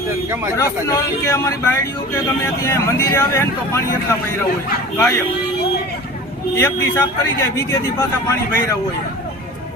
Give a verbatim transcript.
Personal કે અમારી બાયડીઓ કે ગમે ત્યાં મંદિરે આવે ને તો પાણી એટલા ભર્યા હોય કાયમ. એક દી સાફ કરી જાય બીજે દી પાછા પાણી ભર્યા હોય.